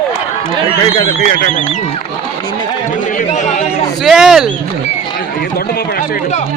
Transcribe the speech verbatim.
Suhail